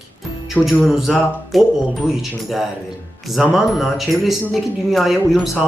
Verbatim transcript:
Çocuğunuza o olduğu için değer verin. Zamanla çevresindeki dünyaya uyum sağlayın.